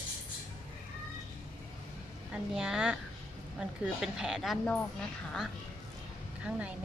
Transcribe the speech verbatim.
อันเนี้ยมันคือเป็นแผลด้านนอกนะคะข้างใน